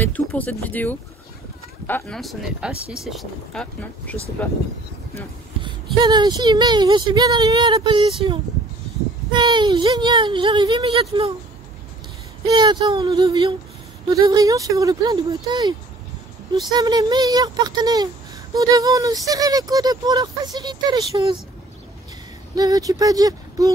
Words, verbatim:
C'est tout pour cette vidéo. Ah non, ce n'est... Ah si, c'est fini. Ah non, je sais pas. Non. Je suis filmé, je suis bien arrivé à la position. Hey, génial, j'arrive immédiatement. Et attends, nous devions... Nous devrions suivre le plan de bataille. Nous sommes les meilleurs partenaires. Nous devons nous serrer les coudes pour leur faciliter les choses. Ne veux-tu pas dire pour